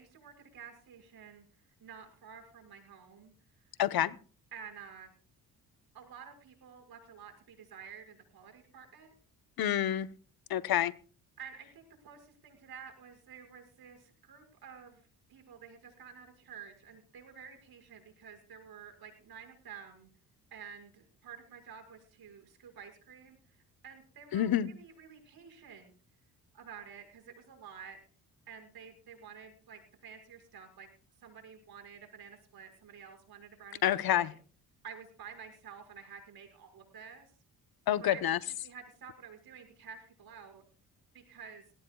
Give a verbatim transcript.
I used to work at a gas station not far from my home. Okay. And uh, a lot of people left a lot to be desired in the quality department. Mm, okay. And I think the closest thing to that was there was this group of people, they had just gotten out of church, and they were very patient because there were like nine of them, and part of my job was to scoop ice cream, and they were really, really patient about it because it was a lot, and they, they wanted like the fancier stuff, like somebody wanted a banana split, somebody else wanted a brownie. Okay. I was by myself and I had to make all of this. Oh, goodness. I had to stop what I was doing to cash people out because